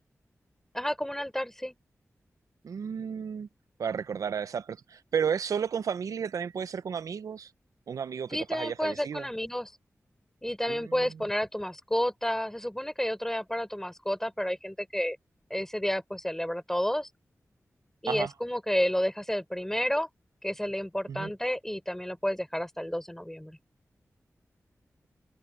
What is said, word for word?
Ajá, como un altar, sí. Mm, para recordar a esa persona. ¿Pero es solo con familia, también puede ser con amigos? Un amigo que Sí, capaz también haya puede ser con fallecido. amigos. Y también puedes Mm, poner a tu mascota. Se supone que hay otro día para tu mascota, pero hay gente que ese día, pues, celebra a todos, y es ajá, como que lo dejas el primero, que es el día ujú. importante, y también lo puedes dejar hasta el dos de noviembre.